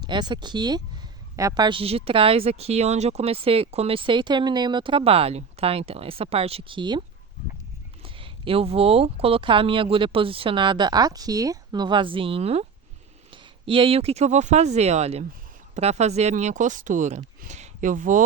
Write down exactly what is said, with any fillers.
Essa aqui é a parte de trás aqui onde eu comecei, comecei e terminei o meu trabalho, tá? Então, essa parte aqui, eu vou colocar a minha agulha posicionada aqui no vasinho. E aí, o que que eu vou fazer, olha, para fazer a minha costura? Eu vou